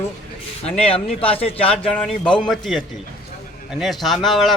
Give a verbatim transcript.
અને એમની પાસે ચાર જણાની બહુમતી હતી અને સામાવાળા